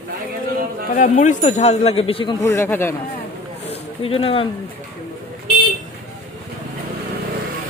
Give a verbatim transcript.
মরিচ তো ঝাঁজ লাগে, বেশিক্ষণ ধরে রাখা যায় না, ওই জন্য